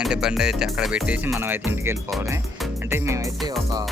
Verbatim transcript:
అంటే బండి అయితే అక్కడ పెట్టేసి మనం అయితే ఇంటికి వెళ్ళిపోవడమే. అంటే మేమైతే ఒక